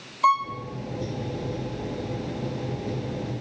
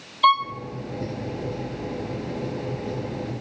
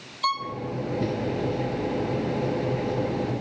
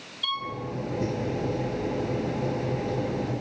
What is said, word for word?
(no speech)